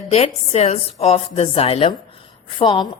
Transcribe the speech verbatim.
dead cells of the xylem form